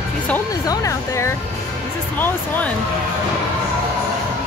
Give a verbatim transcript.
He's holding his own out there. He's the smallest one.